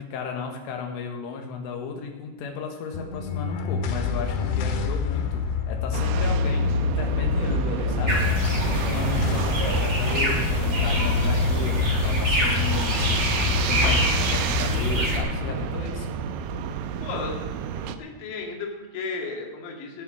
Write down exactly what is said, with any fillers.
ficaram não, ficaram meio longe uma da outra e com o tempo elas foram se aproximando um pouco, mas eu acho que o que ajudou muito é estar sempre alguém intermediando ali, sabe? Pô, eu não tentei ainda porque, como eu disse,